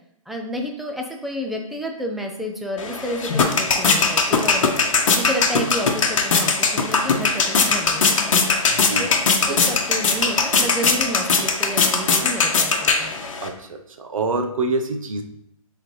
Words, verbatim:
अ, नहीं तो ऐसे कोई व्यक्तिगत मैसेज और इस तरह से तो मैं देखती नहीं हूँ और मुझे लगता है कि ऑफ़िस का जो कम्युनिकेशन है कि हर जगह ध्यान देना चाहिए। तो एक सब तो नहीं होता, मैं ज़रूरी मैसेजेज़ को या मेल को ही मैं रिप्लाई करती हूँ। अच्छा, अच्छा और कोई ऐसी चीज़